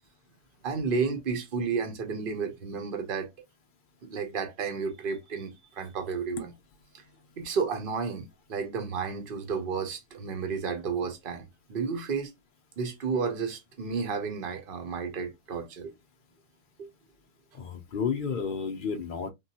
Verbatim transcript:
I'm laying peacefully and suddenly remember that, like that time you tripped in front of everyone. It's so annoying. Like the mind choose the worst memories at the worst time. Do you face this too, or just me having night uh, my torture? Uh, bro, you're, you're not.